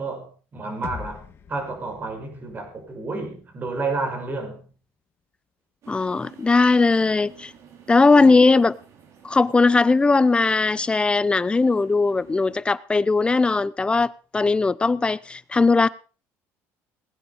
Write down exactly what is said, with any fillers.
ก็มันมากละภาคต่อๆไปนี่คือแบบโอ้โหโดนไล่ล่าทั้งเรื่องอ๋อได้เลยแต่ว่าวันนี้แบบขอบคุณนะคะที่พี่วันมาแชร์หนังให้หนูดูแบบหนูจะกลับไปดูแน่นอนแต่ว่าตอนนี้หนูต้องไปทำธุระ